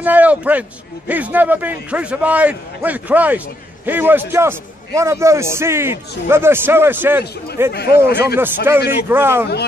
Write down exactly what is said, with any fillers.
nail prints. He's never been crucified with Christ. He was just one of those seeds that the sower said, it falls on the stony ground.